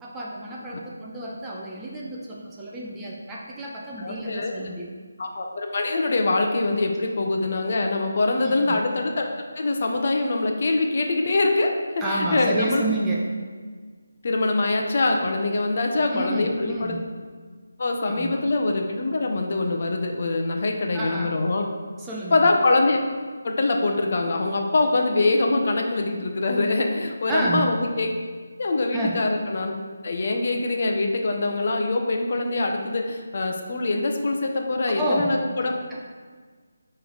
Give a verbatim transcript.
அப்ப அந்த மனப்பழக்கத்த கொண்டு வரது அவ்வளோ எளிதுன்னு சொல் சொல்லவே முடியாது. பிராக்டிகலா பார்த்தா அதாவது முடியலன்னு தான் சொல்ல முடியும். ஆமா. ஒரு மனிதனுடைய வாழ்க்கை வந்து எப்படி போகுதுனாங்க, நம்ம பொறந்ததுலருந்து ம். அடுத்தடுத்து அடுத்தடுத்து இந்த சமுதாயம் நம்மள கேள்வி கேட்டுக்கிட்டே இருக்கு. ஆமா. அ சரியா நம்மளும் சொன்னீங்க. திருமணம் ஆயாச்சா? குழந்தைங்க வந்தாச்சா? குழந்தைய ம், பள்ளிக்கூடத் ம். இப்போ ஆமா. சமீபத்தில ஒரு விளம்பரம் வந்து ஒண்ணு வருது. ஒரு நகைக்கடை ஆஹா. விளம்பரம். சொல்லுங்க. இப்பதான் குழந்தைய தொட்டில்ல போட்டுருக்காங்க. அவங்க அப்பா உட்காந்து வேகமா கணக்கு எழுதிட்டு இருக்கிறாரு. ஒரு ஆ. அம்மா வந்து கேக் அவங்க ஆ. வீட்டுக்காரருக்கு நான் ஏன் கேட்கிறீங்க? வீட்டுக்கு வந்தவங்கலாம், ஐயோ! பெண் குழந்தையா அடுத்தது அ ஸ்கூல் எந்த ஸ்கூல் சேர்த்த போற? ஓ! எத்தன நகை போட